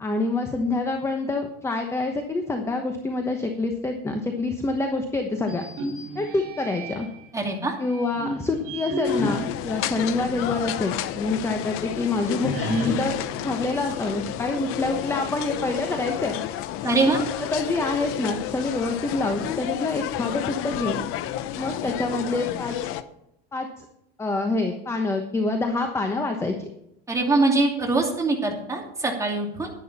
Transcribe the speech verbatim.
आणि मग संध्याकाळपर्यंत ट्राय करायचं, की सगळ्या गोष्टीमधल्या चेकलिस्ट आहेत ना, चेकलिस्टमधल्या गोष्टी आहेत त्या सगळ्या, त्या टिक करायच्या. अरे वाह! किंवा सुट्टी असेल ना किंवा शनिवार रविवार असेल, तर मी काय करते, की माझी बुक नंतर ठरलेलं असावं. सकाळी उठल्या-उठल्या आपण हे पहिलं करायचं आहे. अरे वाह! पुस्तकं जी आहेत ना, सगळी व्यवस्थित लावून त्याच्यातलं एखादं पुस्तक घेऊन मग त्याच्यामधले पाच पाच अ, हे पानं किंवा दहा पानं वाचायची. अरे वाह! म्हणजे रोज तुम्ही करता सकाळी उठून?